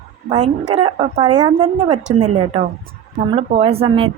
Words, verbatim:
ഭയങ്കര പറയാൻ തന്നെ പറ്റുന്നില്ല കേട്ടോ. നമ്മൾ പോയ സമയത്ത്